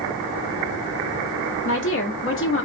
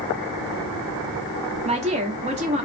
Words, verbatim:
My dear, what do you want?